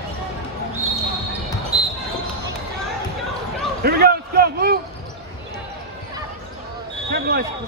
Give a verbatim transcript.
Here we go, let's go, move! Stabilize.